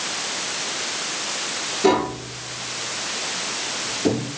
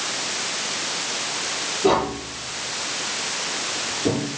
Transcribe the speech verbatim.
(no speech)